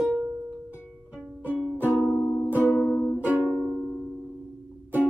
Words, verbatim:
(no speech)